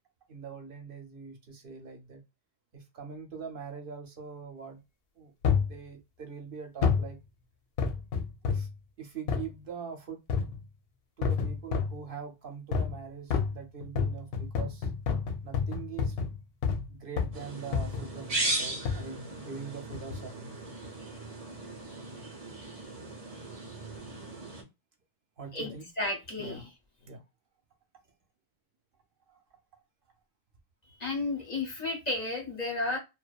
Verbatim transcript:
In the olden days, we used to say like that. If coming to the marriage, also what they there will be a talk like if we keep the food to the people who have come to the marriage, that will be enough because nothing is great than the food that we provide. I mean, giving the food or something. What do you think? Yeah, Exactly. yeah. And if we take, there are